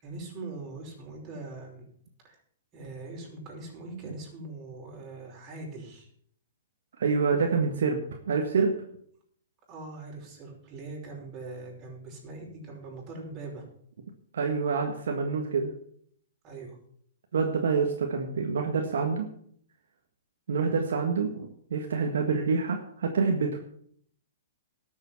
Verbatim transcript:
كان اسمه اسمه ايه ده؟ آه اسمه كان اسمه ايه كان اسمه آه عادل. ايوه ده كان من سرب، عارف سرب. اه عارف سرب، اللي هي جنب جنب اسمها ايه دي، جنب مطار امبابة. ايوه عند سمنوت كده. ايوه. الواد ده بقى يا اسطى كان بنروح درس عنده، نروح درس عنده، يفتح الباب الريحة حتى ريحة بيته.